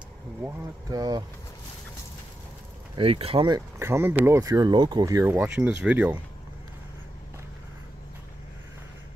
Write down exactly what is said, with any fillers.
What uh hey, comment comment below if you're local here watching this video.